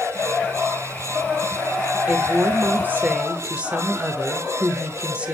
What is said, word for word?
A boy might say to some other who he considers